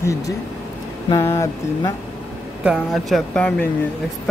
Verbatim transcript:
hiji na tina ta acha ta bien